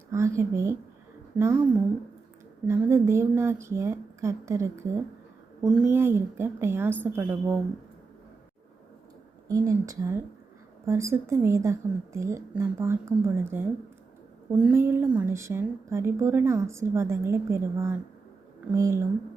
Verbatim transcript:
ஆகவே நாமும் நமது தேவனாகிய கர்த்தருக்கு உண்மையாக இருக்க பிரயாசப்படுவோம். ஏனென்றால் பரிசுத்த வேதாகமத்தில் நாம் பார்க்கும் பொழுது உண்மையுள்ள மனுஷன் பரிபூரண ஆசீர்வாதங்களை பெறுவான். மேலும்